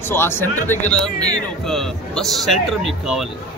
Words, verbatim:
So ఆ centre దగ్గర main ఒక బస్ షెల్టర్ మీకు కావాలి.